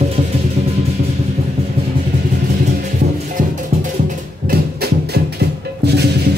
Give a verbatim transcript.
(no speech)